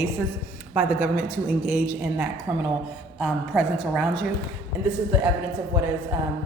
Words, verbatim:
basis by the government to engage in that criminal um, presence around you. And this is the evidence of what is um,